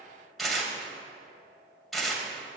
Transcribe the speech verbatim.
(no speech)